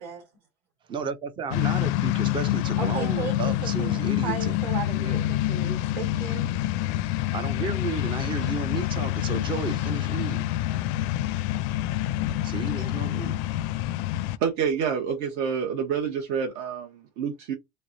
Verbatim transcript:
Beth. No, that's what I said. I'm not a teacher, especially to grown up, seems idiots. I don't hear reading. I hear you and me talking. So, Joey, finish reading. See, there's no reading. Okay, yeah. Okay, so the brother just read um, Luke two.